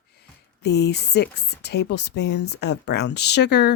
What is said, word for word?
the six tablespoons of brown sugar,